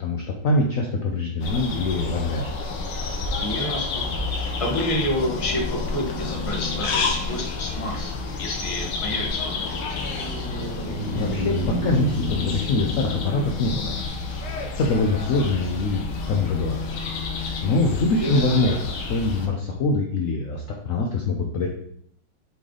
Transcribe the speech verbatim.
потому что память часто повреждена и разряжена. Ясно. А были ли вообще попытки забрать старые устройства с Марса, если появится возможность? Вообще, пока никаких возвращений старых аппаратов не было. Это довольно сложно и к тому же дорого. Но в будущем возможно, что марсоходы или астронавты смогут подать